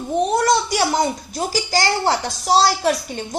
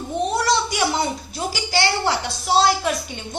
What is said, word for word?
whole of the amount जो कि तय हुआ था सौ एकड़ के लिए, वो